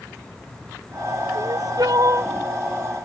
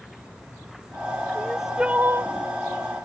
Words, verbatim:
(no speech)